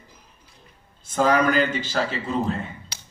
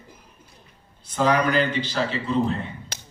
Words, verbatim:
श्रावणी दीक्षा के गुरु हैं।